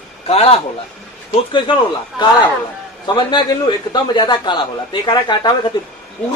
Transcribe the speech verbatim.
काला होला तो कैसन होला काला होला समझ में आ गेलू एकदम ज्यादा काला होला ते काला काटावे खातिर